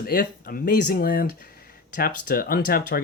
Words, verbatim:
If Amazing Land taps to untap target